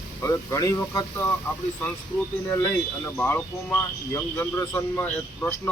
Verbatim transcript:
હવે ઘણી વખત આપણી સંસ્કૃતિને લઈ અને બાળકોમાં યંગ જનરેશનમાં એક પ્રશ્ન